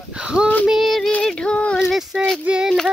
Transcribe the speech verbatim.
हो मेरे ढोल सजना।